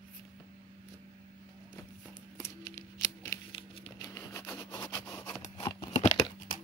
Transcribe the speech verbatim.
(no speech)